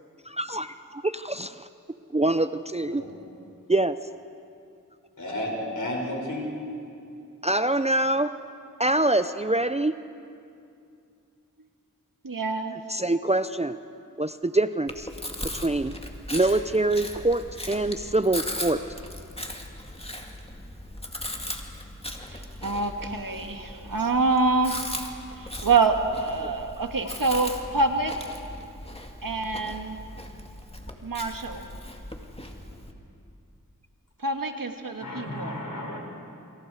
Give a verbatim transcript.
One of the two. Yes. Admiralty? I don't know. Alice, you ready? Yeah. Same question. What's the difference between military court and civil court? Okay. Uh, well, okay, so public and martial. Public is for the people.